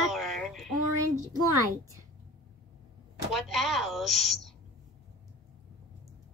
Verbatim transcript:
Flower. Orange, white. What else?